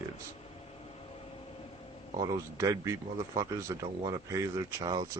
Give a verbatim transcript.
kids. All those deadbeat motherfuckers that don't want to pay their child support.